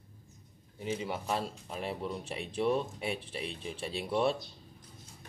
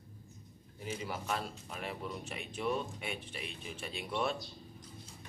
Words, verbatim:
Ini dimakan oleh burung cak ijo, eh cak ijo, cak jenggot.